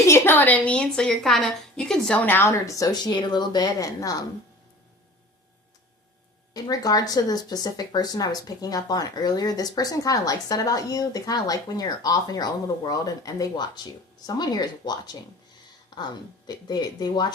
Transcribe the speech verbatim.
You know what I mean? So you're kind of, you can zone out or dissociate a little bit. And um, in regard to the specific person I was picking up on earlier, this person kind of likes that about you. They kind of like when you're off in your own little world and, and they watch you. Someone here is watching. Um, they, they, they watch